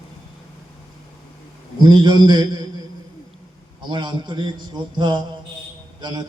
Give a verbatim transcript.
গুণীজনদের আমার আন্তরিক শ্রদ্ধা জানাচ্ছি।